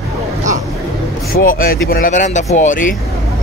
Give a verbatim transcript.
Ah. Fu- eh, tipo nella veranda fuori